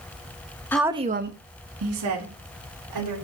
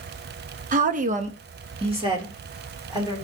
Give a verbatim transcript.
How do you, um, he said, under